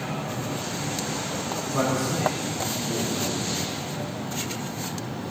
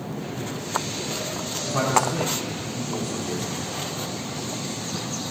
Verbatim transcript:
What is it?